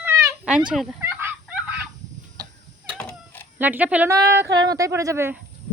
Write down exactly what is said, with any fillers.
আইন ছেড়ে দাও, লাঠিটা ফেলো না, খেলার মাথায় পড়ে যাবে।